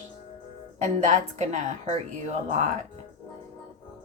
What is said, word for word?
And that's gonna hurt you a lot.